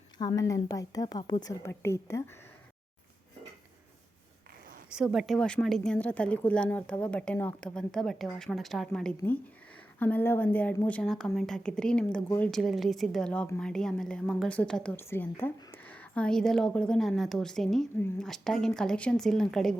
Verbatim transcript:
ಆಮೇಲೆ ನೆನಪಾಯ್ತು ಪಾಪುದು ಸ್ವಲ್ಪ ಬಟ್ಟೆ ಇತ್ತು. ಸೊ ಬಟ್ಟೆ ವಾಶ್ ಮಾಡಿದ್ನಿ ಅಂದ್ರೆ ತಲೆ ಕೂದಲಾನು ಇರ್ತಾವೆ ಬಟ್ಟೆನೂ ಆಗ್ತಾವಂತ ಬಟ್ಟೆ ವಾಶ್ ಮಾಡೋಕ್ಕೆ ಸ್ಟಾರ್ಟ್ ಮಾಡಿದ್ನಿ. ಆಮೇಲೆ ಒಂದು ಎರಡು ಮೂರು ಜನ ಕಮೆಂಟ್ ಹಾಕಿದ್ರಿ ನಿಮ್ಮದು ಗೋಲ್ಡ್ ಜ್ಯುವೆಲ್ರೀಸಿದ್ದು ಲಾಗ್ ಮಾಡಿ ಆಮೇಲೆ ಮಂಗಳಸೂತ್ರ ತೋರಿಸ್ರಿ ಅಂತ. ಇದೇ ಲಾಗ್ ಒಳಗೆ ನಾನು ತೋರಿಸ್ತೀನಿ. ಅಷ್ಟಾಗೇನು ಕಲೆಕ್ಷನ್ಸ್ ಇಲ್ಲ ನನ್ನ ಕಡೆ